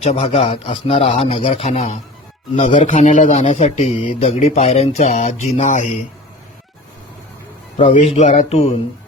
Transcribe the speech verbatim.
च्या भागात असणारा हा नगरखाना. नगरखान्याला जाण्यासाठी दगडी पायऱ्यांचा जिना आहे. प्रवेशद्वारातून